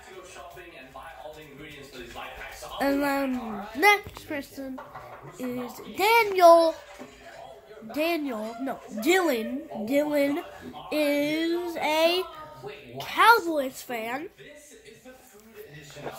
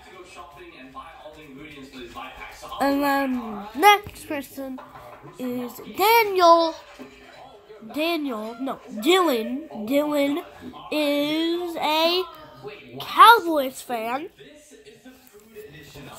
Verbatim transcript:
And then next person is Daniel. Daniel, no, Dylan. Dylan is a Cowboys fan.